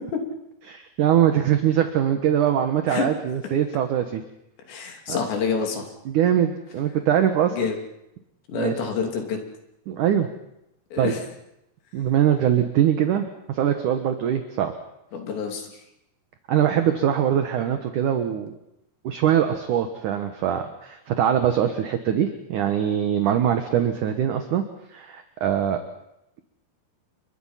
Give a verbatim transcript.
يا عم ما تكسفنيش اكتر من كده بقى، معلوماتي على قد بس هي تسعة وتلاتين. صح، الإجابة صح. جامد، انا كنت عارف اصلا. جامد. لا أنت ماشي. حضرت بجد. ايوه. طيب بما انك غلبتني كده هسألك سؤال برضو ايه صعب. ربنا يستر. انا بحب بصراحة برضو الحيوانات وكده و... وشوية الاصوات فعلا ف... فتعالى بقى سؤال في الحتة دي، يعني معلومة عرفتها من سنتين اصلا. آه